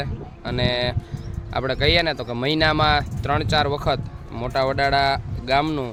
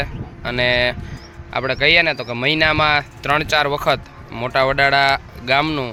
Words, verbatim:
અને આપણે કહીએ ને તો કે મહિનામાં ત્રણ ચાર વખત મોટા વડાળા ગામનું